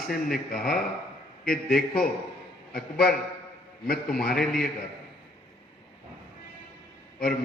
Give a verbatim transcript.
सेन ने कहा कि देखो अकबर, मैं तुम्हारे लिए गाता हूं और